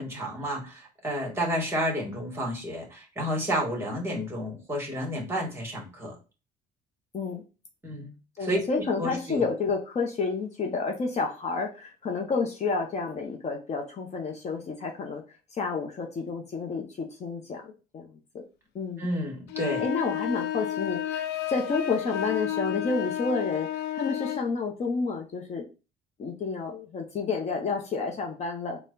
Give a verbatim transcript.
很长嘛，呃，大概十二点钟放学，然后下午两点钟或是两点半才上课。嗯。嗯，所对，以所以可能它是有这个科学依据的，而且小孩儿可能更需要这样的一个比较充分的休息，才可能下午说集中精力去听讲这样子。嗯，嗯，哎，对。那我还蛮好奇你在中国上班的时候，那些午休的人，他们是上闹钟吗？就是一定要说几点要要起来上班了？